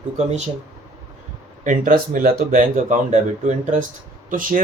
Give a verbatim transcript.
To commission, interest मिला तो bank account debit to interest. तो शेयर